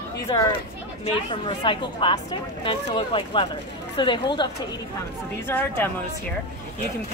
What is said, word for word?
These are made from recycled plastic, meant to look like leather. So they hold up to eighty pounds. So these are our demos here. You can